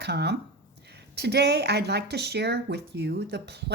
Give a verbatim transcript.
com. Today, I'd like to share with you the